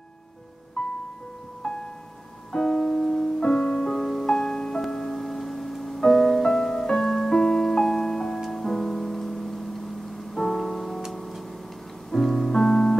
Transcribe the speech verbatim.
(no speech)